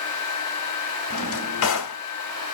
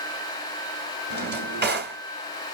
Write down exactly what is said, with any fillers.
(no speech)